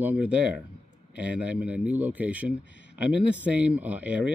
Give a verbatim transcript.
When we're there, and I'm in a new location. I'm in the same uh, area.